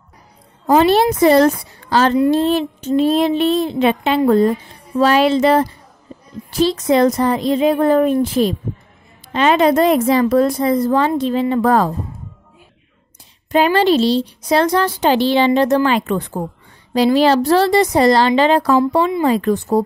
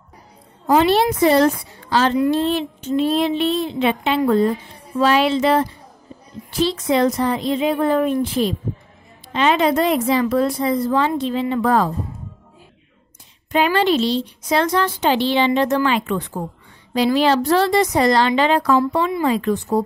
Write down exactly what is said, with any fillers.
Onion cells are near, nearly rectangular, while the cheek cells are irregular in shape. Add other examples as one given above. Primarily, cells are studied under the microscope. When we observe the cell under a compound microscope,